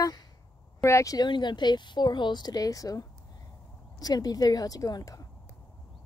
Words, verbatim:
We're actually only going to pay four holes today, so it's going to be very hard to go on the par.